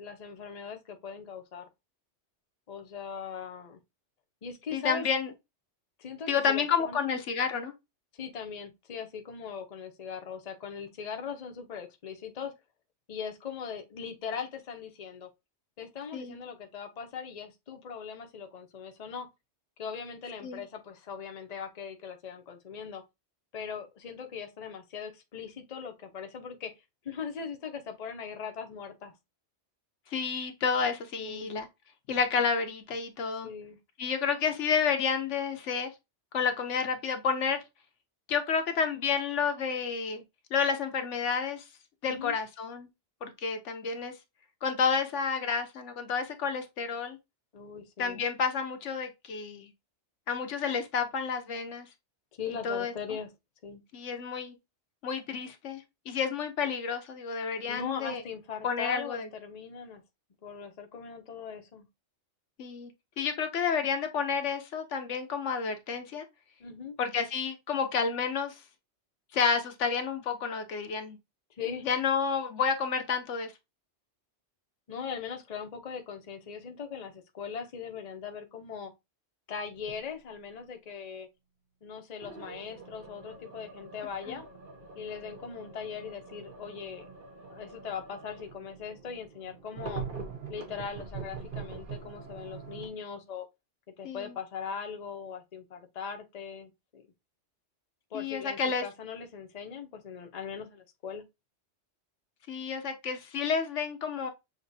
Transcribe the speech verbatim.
las enfermedades que pueden causar. O sea, y es que, y ¿sabes? También, Siento digo, que también como con el cigarro, ¿no? Sí, también, sí, así como con el cigarro. O sea, con el cigarro son súper explícitos y es como de, literal te están diciendo, te estamos Sí, diciendo lo que te va a pasar y ya es tu problema si lo consumes o no. Que obviamente la sí, empresa, pues obviamente va a querer que la sigan consumiendo. Pero siento que ya está demasiado explícito lo que aparece porque no sé si has visto que se ponen ahí ratas muertas. sí, todo eso, sí, y Sí, la y la calaverita y todo. sí, Y yo creo que así deberían de ser con la comida rápida, poner yo creo que también lo de lo de las enfermedades del ujú, corazón, porque también es con toda esa grasa, ¿no? Con todo ese colesterol, uy, sí. también pasa mucho de que a muchos se les tapan las venas Sí, y las todo eso. arterias, sí. Sí, es muy muy triste, y sí es muy peligroso, digo, deberían No, hasta de poner algo infartados de terminan as por estar comiendo todo eso. sí, sí, yo creo que deberían de poner eso también como advertencia, Ujú. porque así como que al menos se asustarían un poco, ¿no? Que dirían: Sí. "Ya no voy a comer tanto de eso". No, y al menos crear un poco de conciencia. Yo siento que en las escuelas sí deberían de haber como talleres, al menos de que, no sé, los maestros o otro tipo de gente vaya y les den como un taller y decir, oye, esto te va a pasar si comes esto y enseñar como literal, o sea, gráficamente cómo se ven los niños o que te puede Sí, pasar algo o hasta infartarte, sí. Por sí, o si sea, en que su les casa no les enseñan, pues en el- al menos en la escuela. sí, o sea, que sí les den como